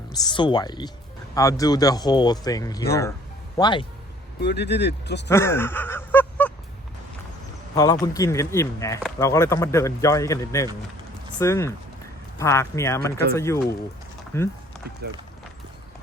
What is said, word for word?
สวย I'll do the whole thing here no. Why We already did it just one พอเราเพิ่งกินกันอิ่มไงเราก็เลยต้องมาเดินย่อยกันนิดนึงซึ่งพาร์คเนี้ยมันก็จะอยู่